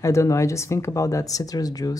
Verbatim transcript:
I don't know, I just think about that citrus juice